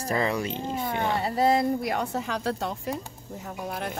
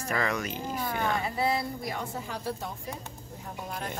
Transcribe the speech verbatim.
Star leaf, yeah. Uh, and then we also have the dolphin. We have a lot okay. of